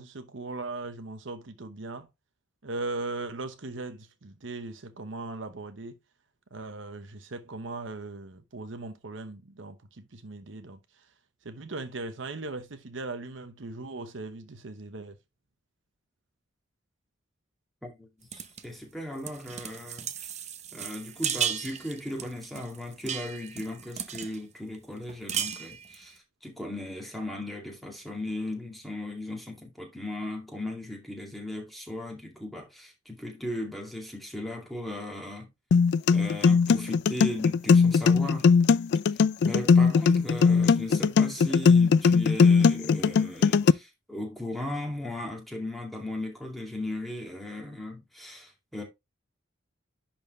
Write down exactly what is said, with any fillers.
Ce cours-là, je m'en sors plutôt bien. Euh, lorsque j'ai des difficultés, je sais comment l'aborder. Euh, je sais comment euh, poser mon problème donc, pour qu'il puisse m'aider. Donc, c'est plutôt intéressant. Il est resté fidèle à lui-même, toujours au service de ses élèves. C'est super alors. euh, euh, du coup, bah, vu que tu le connaissais avant, tu l'as eu durant presque tout le collège, donc euh, tu connais sa manière de façonner, son, disons, son comportement, comment il veut que les élèves soient. Du coup, bah, tu peux te baser sur cela pour euh, euh, profiter de, de son savoir. Mais par contre, euh, je ne sais pas si tu es euh, au courant. Moi, actuellement, dans mon école d'ingénierie, euh, euh,